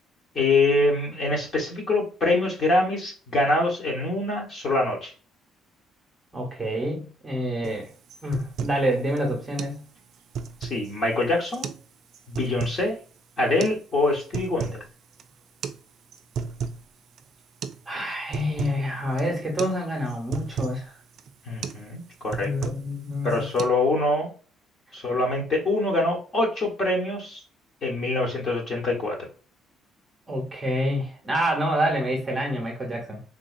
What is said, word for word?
Eh, en específico, premios Grammys ganados en una sola noche. Ok. eh, mm, dale, dime las opciones. Sí, Michael Jackson, Beyoncé, Adele o Stevie Wonder. Ay, a ver, es que todos han ganado muchos. Ujú, correcto. Pero Mm, solo uno, solamente uno ganó ocho premios en mil novecientos ochenta y cuatro. ok. Ah, no, dale, me diste el año, Michael Jackson.